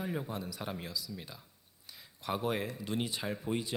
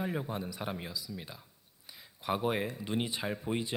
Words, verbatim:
하려고 하는 사람이었습니다. 과거에 눈이 잘 보이지